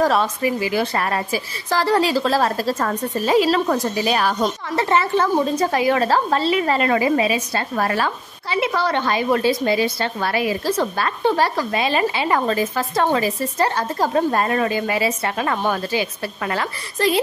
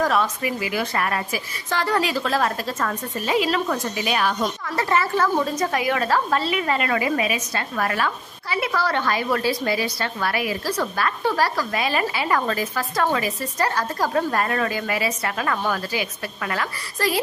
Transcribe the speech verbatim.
ஒரு off screen video share ஆச்சு. So அது வந்து இதுக்குள்ளே வரதுக்கு சான்சஸ் இல்லை, இன்னும் கொஞ்சம் டிலே ஆகும். அந்த ட்ராக்லாம் முடிஞ்ச கையோட தான் வள்ளி வேலனுடைய மேரேஜ் ட்ராக் வரலாம். கண்டிப்பாக ஒரு ஹை வோல்டேஜ் மேரேஜ் ட்ராக் வர இருக்குது. So back to back Velan and அவங்களுடைய ஃபர்ஸ்ட் அவங்களுடைய சிஸ்டர், அதுக்கப்புறம் வேலனுடைய மேரேஜ் ட்ராக்னு நம்ம வந்துட்டு எக்ஸ்பெக்ட் பண்ணலாம். ஸோ